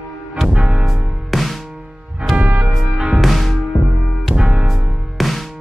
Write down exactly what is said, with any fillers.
(no speech)